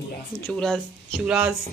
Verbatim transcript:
Churras, churras.